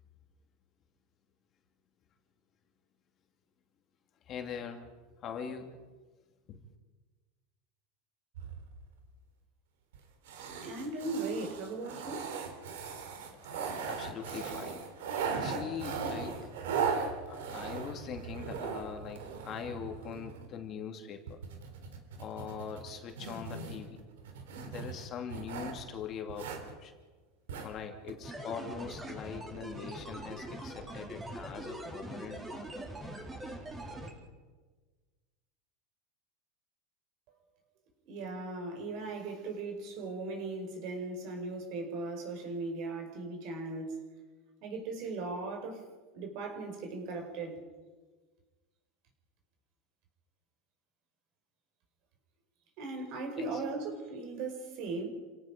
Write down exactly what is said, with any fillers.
Hey there, how are you? I'm doing great. How about you? Absolutely fine. Actually, like I was thinking that uh, like I open the newspaper or switch on the T V. There is some new story about pollution. All right, it's almost like the nation has accepted it as a permanent problem. Yeah, even I get to read so many incidents on newspapers, social media, T V channels. I get to see a lot of departments getting corrupted. And I feel I Ex- also feel the same.